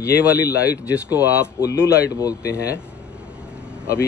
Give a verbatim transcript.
ये वाली लाइट जिसको आप उल्लू लाइट बोलते हैं, अभी